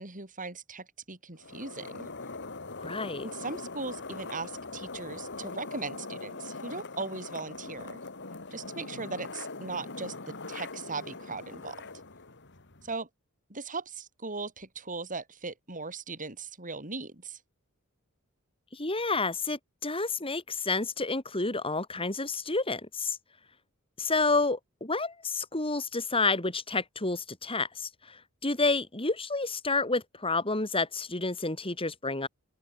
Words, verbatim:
who finds tech to be confusing. Right. And some schools even ask teachers to recommend students who don't always volunteer, just to make sure that it's not just the tech savvy crowd involved. So, this helps schools pick tools that fit more students' real needs. Yes, it does make sense to include all kinds of students. So, when schools decide which tech tools to test, do they usually start with problems that students and teachers bring up?